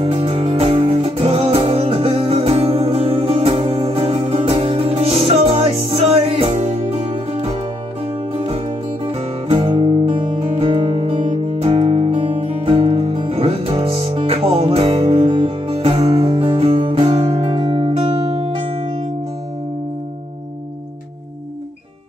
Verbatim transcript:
But who shall I say? Is calling.